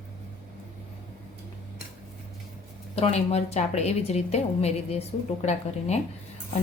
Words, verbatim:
ત્રણેય મરચાં આપણે એવી જ રીતે ઉમેરી દઈશું ટુકડા કરીને.